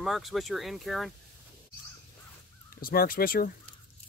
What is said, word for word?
Mark Swisher in, Karen? Is Mark Swisher?